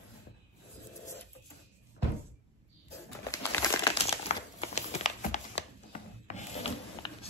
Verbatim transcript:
(no speech)